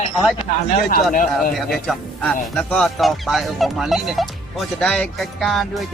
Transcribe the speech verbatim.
เอาให้ถามแล้วถามแล้วโอเคโอเคจบอ่ะแล้วก็ต่อไปเออของมันนี่เนี่ยก็จะได้ก้านๆด้วย